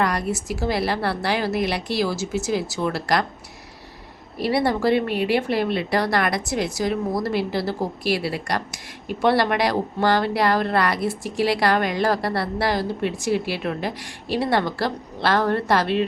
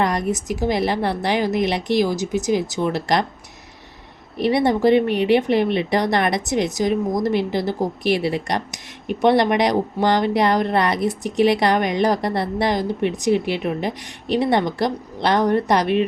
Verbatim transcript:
റാഗി സ്റ്റിക്കും എല്ലാം നന്നായി ഒന്ന് ഇളക്കി യോജിപ്പിച്ച് വെച്ച് കൊടുക്കാം. ഇനി നമുക്കൊരു മീഡിയം ഫ്ലെയിമിലിട്ട് ഒന്ന് അടച്ച് വെച്ച് ഒരു മൂന്ന് മിനിറ്റ് ഒന്ന് കുക്ക് ചെയ്തെടുക്കാം. ഇപ്പോൾ നമ്മുടെ ഉപ്മാവിൻ്റെ ആ ഒരു റാഗി സ്റ്റിക്കിലേക്ക് ആ വെള്ളമൊക്കെ നന്നായി ഒന്ന് പിടിച്ച് കിട്ടിയിട്ടുണ്ട്. ഇനി നമുക്ക് ആ ഒരു തവി